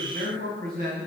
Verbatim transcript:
therefore present